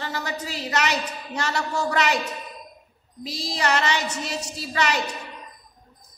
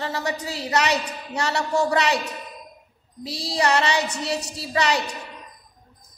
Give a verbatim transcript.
Number three, right. Nyalako bright. B R I G H T bright.